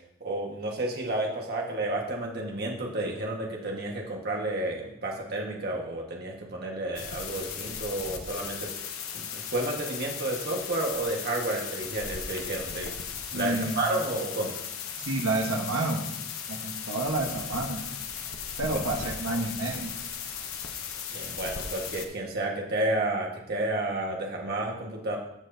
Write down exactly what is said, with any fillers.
O no sé si la vez pasada que le llevaste a mantenimiento te dijeron de que tenías que comprarle pasta térmica o tenías que ponerle algo distinto o solamente fue mantenimiento de software o de hardware el que dijeron, el que dijeron de, ¿la desarmaron o cómo? Sí, la desarmaron, la computadora la desarmaron, pero pasé un año y medio. Bueno, pues que, quien sea que te haya, que te haya desarmado la computadora,